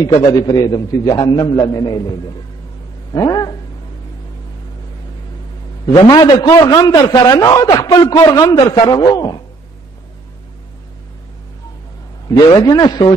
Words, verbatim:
کبه پریدم چې جهنم لمنه لګل ها زما د کور غم در سره نه د خپل کور غم در سره وو دیو جن سوچ